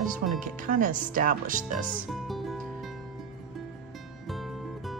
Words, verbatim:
I just want to get kind of establish this.